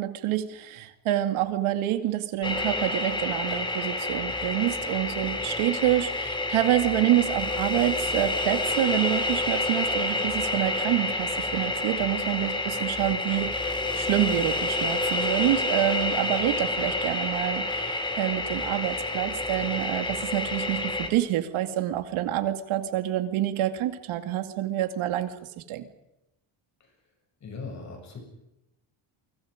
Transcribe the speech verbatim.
Natürlich, ähm, auch überlegen, dass du deinen Körper direkt in 'ne andere Position bringst und so 'n Stehtisch teilweise übernehmen das auch Arbeits äh, Plätze, wenn du Rückenschmerzen hast oder du kriegst es von der Krankenkasse finanziert, da muss man jetzt bisschen schauen, wie schlimm die Rückenschmerzen sind. Ähm, aber red da vielleicht gerne mal, äh, mit dem Arbeitsplatz, denn, äh, das ist natürlich nicht nur für dich hilfreich, sondern auch für deinen Arbeitsplatz, weil du dann weniger Kranktage hast, wenn wir jetzt mal langfristig denken. Ja, absolut.